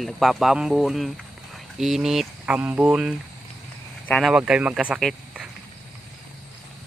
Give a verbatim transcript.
nagpapambon, init, ambon. Sana wag kami magkasakit.